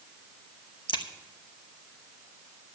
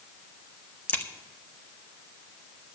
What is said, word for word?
(no speech)